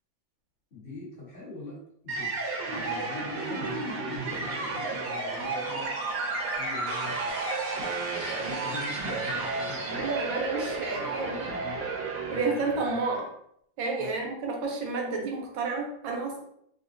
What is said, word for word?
دي طب حلو والله. دي دي دي قول لي دي قول لي دي قول لي دي قول لي دي دي قول لي دي دي دي مش فاهم ما انا ما انا مش يعني الانسان طماع، فاهم؟ يعني انا ممكن اخش الماده دي مقتنعه انا اصلا